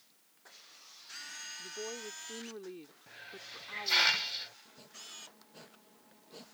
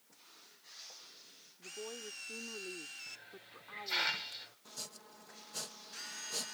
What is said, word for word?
The boy was soon relieved, but for hours